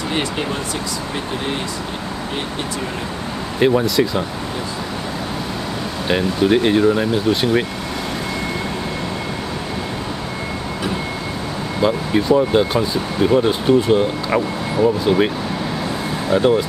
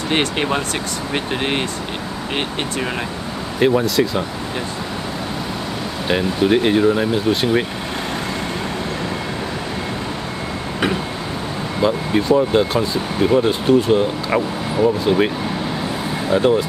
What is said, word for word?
Today is eight one six, with today is eight zero nine. eight one six, huh? Yes. And today eight zero nine means losing weight. But before the concept, before the stools were out, what was the weight? I thought it was